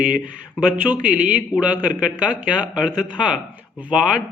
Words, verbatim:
बच्चों के लिए कूड़ा करकट का क्या अर्थ था? व्हाट